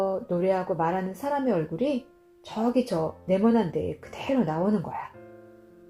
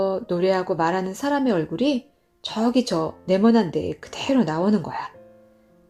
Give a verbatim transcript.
노래하고 말하는 사람의 얼굴이 저기 저 네모난 데에 그대로 나오는 거야.